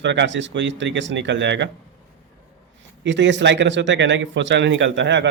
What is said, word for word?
इस प्रकार से इसको इस तरीके से निकल जाएगा। इस तरीके से सिलाई करने से होता है कहना है कि फोचरा नहीं निकलता है। अगर